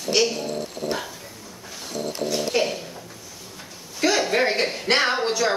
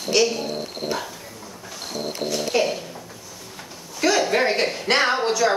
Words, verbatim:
Okay. Okay. Good, very good. Now we'll draw